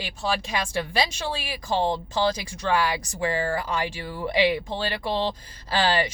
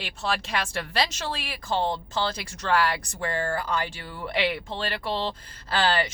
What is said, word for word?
a podcast eventually called Politics Drags, where I do a political uh,